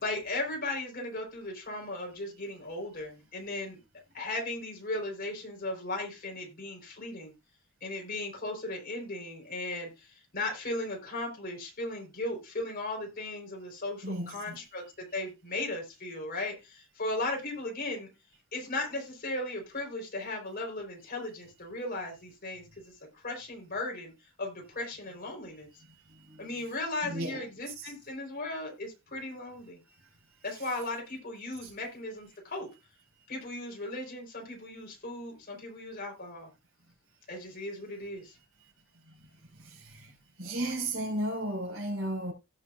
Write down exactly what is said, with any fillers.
like everybody is going to go through the trauma of just getting older and then having these realizations of life and it being fleeting and it being closer to ending and not feeling accomplished, feeling guilt, feeling all the things of the social yes. constructs that they've made us feel, right? For a lot of people, again, it's not necessarily a privilege to have a level of intelligence to realize these things because it's a crushing burden of depression and loneliness. I mean, realizing yes. your existence in this world is pretty lonely. That's why a lot of people use mechanisms to cope. People use religion, some people use food, some people use alcohol. That just is what it is. Yes, I know, I know.